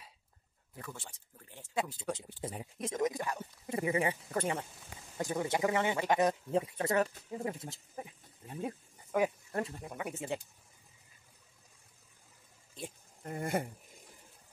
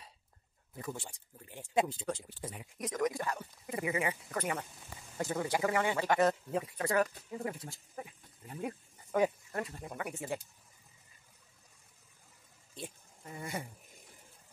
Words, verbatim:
They're cool bush lights. They're pretty badass. That would be just a bush. It doesn't matter. You just feel the way. You just have them. There's a beer here and there. Of course, me on the. I just a little bit of jacket coating on there. Like vodka, milk, strawberry syrup. We don't get too much. But what I'm gonna do? Oh yeah. I'm gonna try to market this the other day. Yeah. Uh,